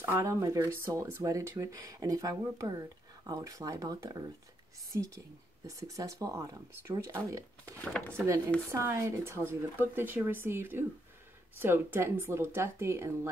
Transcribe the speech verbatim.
Autumn, my very soul is wedded to it, and if I were a bird, I would fly about the earth, seeking the successful autumns. George Eliot. So then inside, it tells you the book that you received. Ooh. So Denton's little death date and